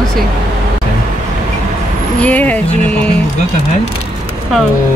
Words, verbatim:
से ये है जी। हाँ।